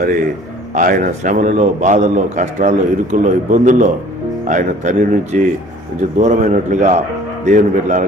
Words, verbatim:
మరి ఆయన శ్రమలలో, బాధల్లో, కష్టాల్లో, ఇరుకుల్లో, ఇబ్బందుల్లో ఆయన తండ్రి నుంచి కొంచెం దూరమైనట్లుగా దేవుని బిడ్డలారా